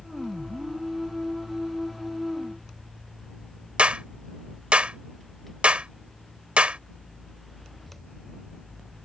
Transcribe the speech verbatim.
(no speech)